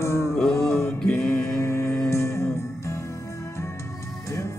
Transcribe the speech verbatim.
again.